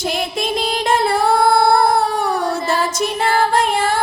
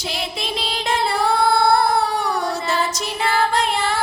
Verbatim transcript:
చేతి నీడలో దాచినవయా